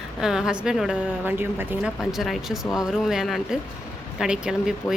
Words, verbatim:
ஹஸ்பண்டோட வண்டியும் பார்த்திங்கன்னா பஞ்சர் ஆகிடுச்சு. ஸோ அவரும் வேணான்ட்டு கடைக்கு கிளம்பி போய்